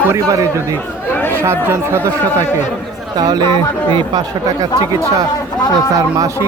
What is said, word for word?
পরিবারে যদি সাতজন সদস্য থাকে তাহলে এই পাঁচশো টাকার চিকিৎসা তার মাসিক